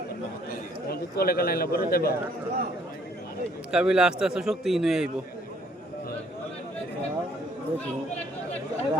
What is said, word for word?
তলে কালাইলা পরে দেবা কাবিলা আস্তে আস্তে শক্তিহীন হয়ে আইব